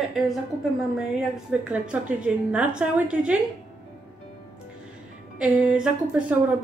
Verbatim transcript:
Zakupy mamy jak zwykle co tydzień na cały tydzień. Zakupy są robione